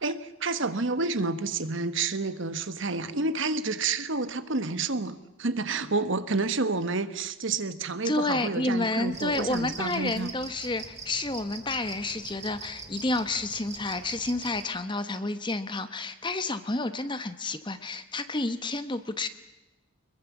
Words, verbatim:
哎，他小朋友为什么不喜欢吃那个蔬菜呀？因为他一直吃肉，他不难受吗？他我我可能是我们就是肠胃不好会对，你有这样的困惑，我们对，我想们大人问问他。都是是我们大人是觉得一定要吃青菜，吃青菜肠道才会健康。但是小朋友真的很奇怪，他可以一天都不吃